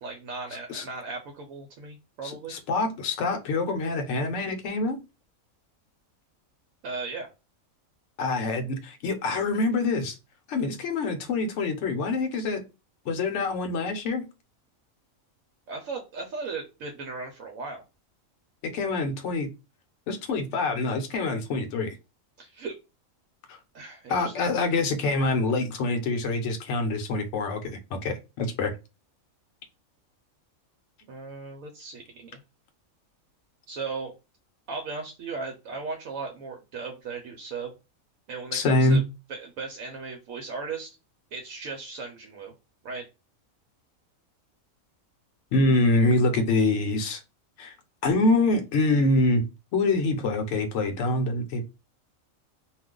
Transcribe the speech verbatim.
like not not applicable to me, probably. Spock, the Scott Pilgrim had an anime that came out. Uh, yeah. I had you. I remember this. I mean, this came out in twenty twenty-three. Why the heck is that? Was there not one last year? I thought I thought it had been around for a while. It came out in twenty. It's twenty-five. No, this came out in twenty-three. I, I, I guess it came out in late twenty-three, so they just counted as twenty-four. Okay, okay, that's fair. Uh, let's see. So, I'll be honest with you, I, I watch a lot more dub than I do sub. And when it Same. comes to best anime voice artist, it's just Sung Jin-woo, right? Hmm, let me look at these. Um, mm, who did he play? Okay, he played Don. He